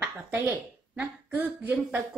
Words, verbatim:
bạc ở tây ấy nè cứ riêng tới